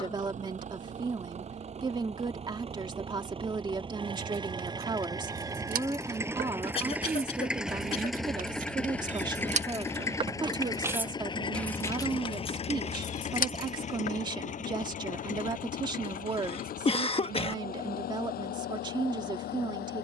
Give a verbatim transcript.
development of feeling, giving good actors the possibility of demonstrating their powers, were and are often mistaken by many critics for the expression of character, but to express by the means not only of speech, but of exclamation, gesture, and the repetition of words, states of mind and developments or changes of feeling take